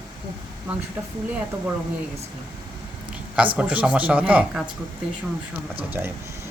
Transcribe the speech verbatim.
মাংসটা ফুলে এত বড় হয়ে গেছিল। কাজ করতে সমস্যা হতো, কাজ করতে সমস্যা হতো। আচ্ছা যাই হোক,